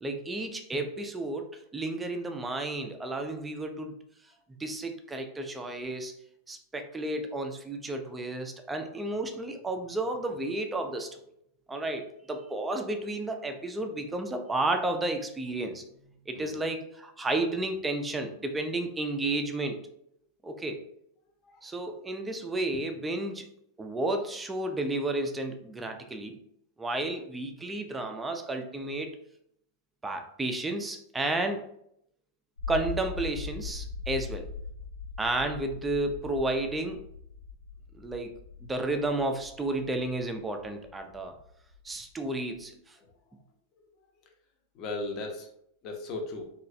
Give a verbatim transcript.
Like each episode linger in the mind, allowing viewer to dissect character choice, speculate on future twist, and emotionally observe the weight of the story. All right, the pause between the episode becomes a part of the experience. It is like heightening tension, depending engagement. Okay, so in this way, binge watch show deliver instant gratically, while weekly dramas cultivate pa- patience and contemplations as well, and with the providing, like, the rhythm of storytelling is important at the story itself. Well, that's that's so true.